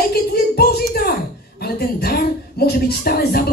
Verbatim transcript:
Aj keď tu je Boží dar. Ale ten dar môže byť stále zablokovať.